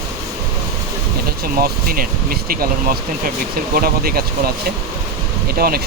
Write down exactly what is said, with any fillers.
এটা হচ্ছে মসলিনের মিষ্টি কালার মসলিন ফ্যাব্রিক্সের গোড়াপাতি কাজ করা আছে। এটা অনেক